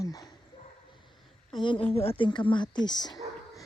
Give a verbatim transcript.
Ayan yung ating kamatis.